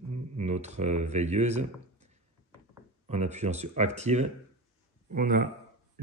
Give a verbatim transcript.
notre veilleuse. En appuyant sur Active, on a